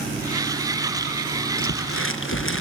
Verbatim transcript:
(no speech)